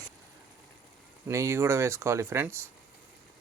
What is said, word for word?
నెయ్యి కూడా వేసుకోవాలి ఫ్రెండ్స్.